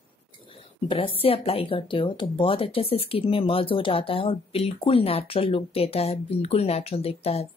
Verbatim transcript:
Brush से apply करते हो तो बहुत अच्छे से स्किन में मर्ज हो जाता है और बिल्कुल नेचुरल लुक देता है, बिल्कुल नेचुरल दिखता है।